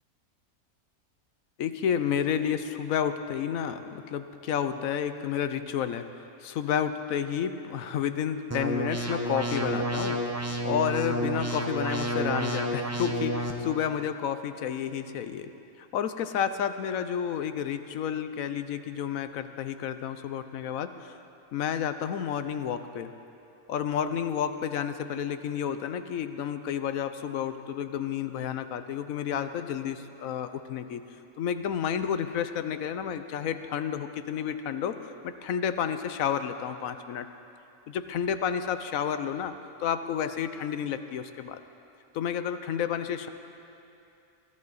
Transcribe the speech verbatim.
देखिए, मेरे लिए सुबह उठते ही ना मतलब क्या होता है एक मेरा रिचुअल है। सुबह उठते ही विदिन टेन मिनट्स मैं कॉफ़ी बनाता हूँ और बिना कॉफ़ी बनाए मुझसे रहा नहीं जाता है क्योंकि सुबह मुझे कॉफ़ी चाहिए ही चाहिए। और उसके साथ-साथ मेरा जो एक रिचुअल कह लीजिए कि जो मैं करता ही करता हूँ सुबह उठने के बाद, मैं जाता हूँ मॉर्निंग वॉक पे। और मॉर्निंग वॉक पे जाने से पहले लेकिन ये होता है ना कि एकदम कई बार जब आप सुबह उठते हो तो एकदम नींद भयानक आती है क्योंकि मेरी आदत है जल्दी स अ, उठने की। तो मैं एकदम माइंड को रिफ्रेश करने के लिए ना मैं चाहे ठंड हो, कितनी भी ठंड हो, मैं ठंडे पानी से शावर लेता हूँ पाँच मिनट। तो जब ठंडे पानी से आप शावर लो ना, तो आपको वैसे ही ठंड नहीं लगती है उसके बाद। तो मैं क्या करूँ ठंडे पानी से श